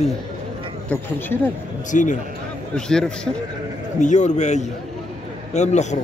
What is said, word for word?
دوك خمسين ألف. خمسين ألف. واش دايره في السر؟ مية وأربعين. لا من الآخر.